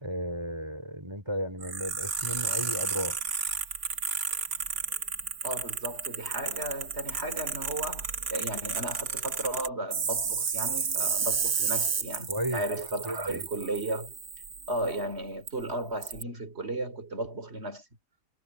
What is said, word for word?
آه، ان انت يعني ما ما يبقاش منه اي اضرار. اه بالظبط، دي حاجة. تاني حاجة ان هو يعني انا اخدت فترة ب- بطبخ، يعني فبطبخ لنفسي. يعني انت كويس عارف فترة كويس. الكلية، اه يعني طول اربع سنين في الكلية كنت بطبخ لنفسي.